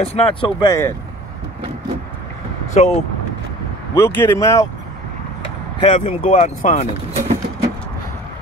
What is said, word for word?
it's not so bad. So we'll get him out, have him go out and find him.